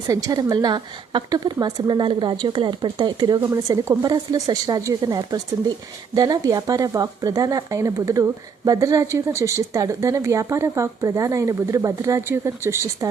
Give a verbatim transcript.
సంచారం వలన అక్టోబర్ మాసంలో నాలుగు రాజయోగాలు ఏర్పడతాయి. తిరోగమన శని కుంభరాశిలో శశరాజయోగం ఏర్పరుస్తుంది. ధన వ్యాపార వాక్ ప్రధాన అయిన బుధుడు భద్రరాజయోగం సృష్టిస్తాడు. ధన వ్యాపార వాక్ ప్రధాన అయిన బుధుడు భద్రరాజయోగం సృష్టిస్తాడు.